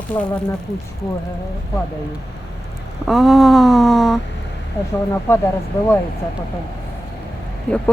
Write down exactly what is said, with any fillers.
Клала на кучку, падають. А, а що вона падає, розбивається, а потім.